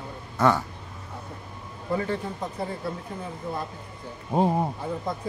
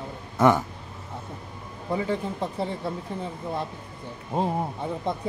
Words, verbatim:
ಹಾಂ ಪೊಲಿಟಿಷಿಯನ್ ಪಕ್ಷದಲ್ಲಿ commissioner office ಇದೆ, ಅದ್ರ ಪಕ್ಷ